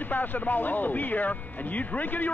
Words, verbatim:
Pass them all oh. into the beer, and you drink it.